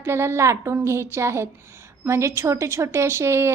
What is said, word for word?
आपल्याला लाटून घ्यायचे आहेत. म्हणजे छोटे छोटे असे